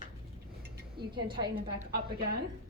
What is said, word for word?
You can tighten it back up again.